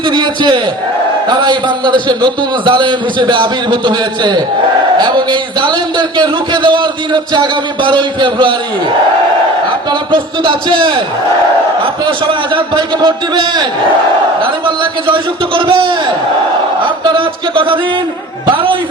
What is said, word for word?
দিয়েছে তারাই বাংলাদেশের নতুন জালেম হিসেবে আবির্ভূত হয়েছে এবং এই জালেমদেরকে রুখে দেওয়ার দিন হচ্ছে আগামী বারোই ফেব্রুয়ারি। আপনারা প্রস্তুত আছেন? আপনারা সবাই আজাদ ভাইকে ভোট দিবেন, দাড়িপাল্লাকে জয়যুক্ত করবেন। আপনারা আজকে কথা দিন বারোই